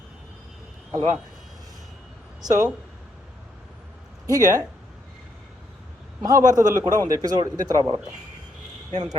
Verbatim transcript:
ಅಲ್ವಾ? ಸೊ ಹೀಗೆ ಮಹಾಭಾರತದಲ್ಲೂ ಕೂಡ ಒಂದು ಎಪಿಸೋಡ್ ಇದೇ ಥರ ಬರುತ್ತೆ. ಏನಂತ